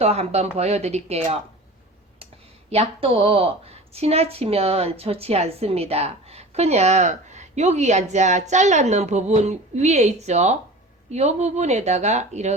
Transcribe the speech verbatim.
약도 한번 보여드릴게요. 약도 지나치면 좋지 않습니다. 그냥 여기 앉아 잘라놓은 부분 위에 있죠. 이 부분에다가 이렇게